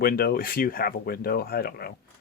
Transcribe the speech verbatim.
window, if you have a window. I don't know.